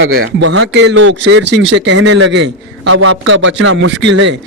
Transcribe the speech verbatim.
गया। वहाँ के लोग शेर सिंह से कहने लगे, अब आपका बचना मुश्किल है।